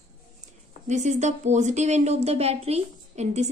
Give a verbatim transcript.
This is the positive end of the battery and this